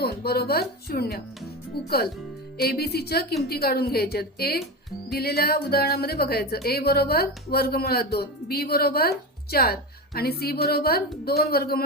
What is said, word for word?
दोन बरोबर शून्य. उकल एबीसीच्या किमती काढून घ्यायच्यात. ए दिलेल्या उदाहरणामध्ये बघायचं. ए बरोबर वर्गमुळात दोन, बी बरोबर चार आणि सी बरोबर दोन वर्गमुळात